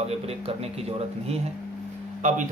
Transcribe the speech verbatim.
आगे ब्रेक करने की ज़रूरत नहीं है। अब